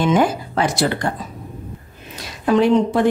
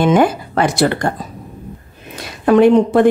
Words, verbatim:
തന്നെ വരച്ചു കൊടുക്കാം. നമ്മൾ ഈ മുപ്പത്